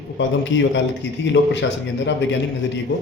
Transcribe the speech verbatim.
उपागम की वकालत की थी कि लोक प्रशासन के अंदर आप वैज्ञानिक नज़रिए को